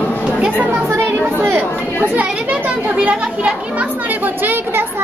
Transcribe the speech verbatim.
お客様、恐れ入ります。こちらエレベーターの扉が開きますのでご注意ください。